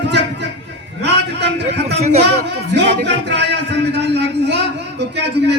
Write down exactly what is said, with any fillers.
राजतंत्र खत्म हुआ, लोकतंत्र आया, संविधान लागू हुआ, तो क्या जुम्मे